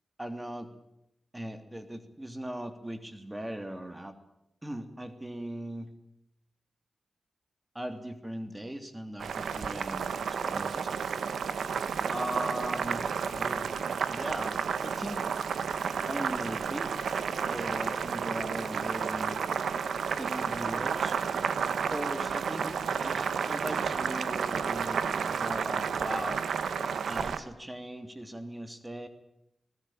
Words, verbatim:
are not uh, the, the, it's not which is better or up. I think are different days and are different experiences. Um, yeah, I think I'm maybe uh, in the living in years because I think uh, sometimes you you feel like wow, uh, it's a change, it's a new step,